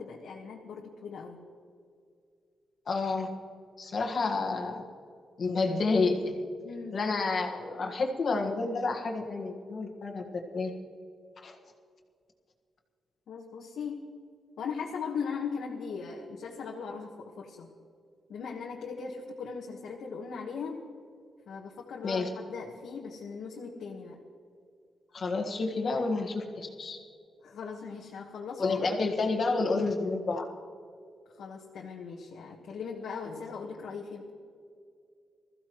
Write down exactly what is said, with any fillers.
تبقى الاعلانات برضو طويله قوي. اه الصراحة بتضايق. لا انا بحس ان رمضان ده بقى حاجة تانية، هو الفرجة مسلسلات. خلاص بصي، وانا حاسه برضو ان انا ممكن ادي مسلسل ابو العروسه ف- فرصه، بما ان انا كده كده شفت كل المسلسلات اللي قلنا عليها، فبفكر بقى ماشي ابدا فيه بس الموسم التاني بقى. خلاص، شوفي بقى وانا هشوف ايش، خلاص ماشي هخلصه واقول لك ونتقابل تاني بقى ونقول ريفيو بعض. خلاص تمام ماشي، اكلمك بقى واتساب اقول لك رايي فيه.